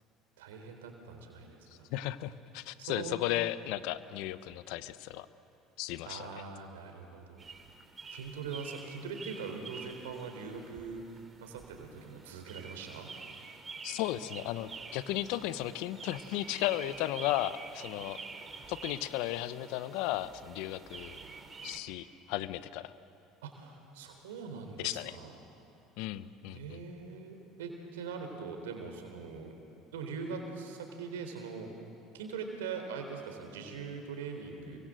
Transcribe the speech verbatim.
大変だったんじゃないですか。そうです。そこで、なんか、入浴の大切さが知りましたね。ああ、なるほど。筋トレは、そう筋トレっていうか、運動全般は留学なさってた時も続けられました？そうですね。あの、逆に特にその筋トレに力を入れたのが、その、特に力を入れ始めたのが、その留学し始めてからあ、そうなんですでしたね。か。うん、うん、うん。へえ。え、ってなると、でもその、でも留学先でその、筋トレってあれですか、その自重トレーニング